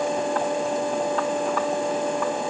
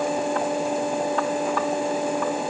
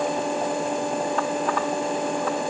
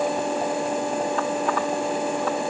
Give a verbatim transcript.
(no speech)